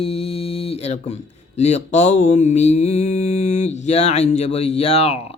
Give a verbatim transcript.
এরকম লিকাউমিন ইয়া আইন জবর ইয়া